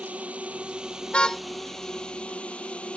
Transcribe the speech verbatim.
(no speech)